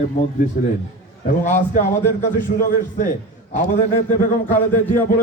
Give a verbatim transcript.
মন্ত্রী ছিলেন এবং আজকে আমাদের কাছে সুযোগ এসেছে আমাদের নেত্রী বেগম খালেদা জিয়া